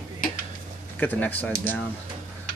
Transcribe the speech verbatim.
Get the next side down.